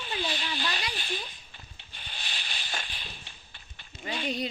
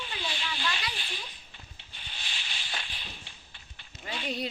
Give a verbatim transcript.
Bana ismi? Belki